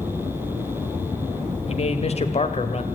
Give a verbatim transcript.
He made Mister Barker run